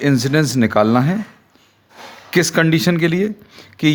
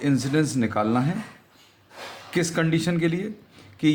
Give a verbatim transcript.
Incidence निकालना है। किस कंडीशन के लिए कि